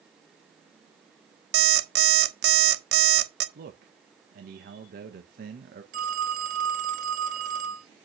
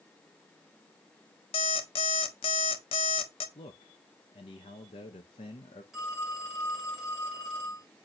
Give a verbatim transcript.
Look, and he held out a thin er